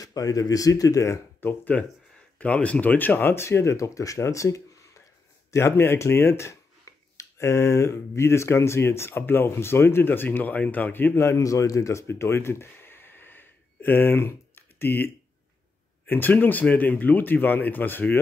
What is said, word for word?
bei der Visite der Doktor Graf, ist ein deutscher Arzt hier, der Doktor Sterzig, der hat mir erklärt, äh, wie das Ganze jetzt ablaufen sollte, dass ich noch einen Tag hier bleiben sollte. Das bedeutet, äh, die Entzündungswerte im Blut, die waren etwas höher.